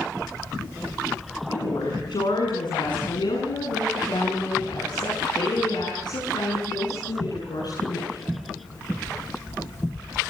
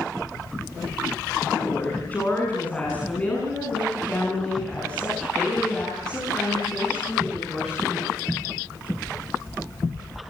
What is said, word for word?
George is a familiar with the family of such daily acts of kindness and good work.